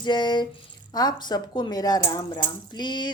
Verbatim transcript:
जय। आप सबको मेरा राम राम। प्लीज़